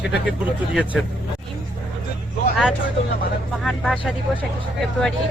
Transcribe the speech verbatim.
সেটাকে গুরুত্ব দিয়েছেন। আজ মহান ভাষা দিবস একুশে ফেব্রুয়ারি।